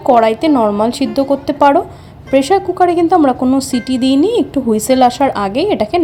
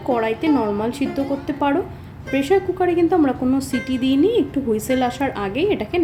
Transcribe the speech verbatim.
কড়াইতে নর্মাল সিদ্ধ করতে পারো। প্রেসার কুকারে কিন্তু আমরা কোনো সিটি দিইনি, একটু হুইসেল আসার আগেই এটাকে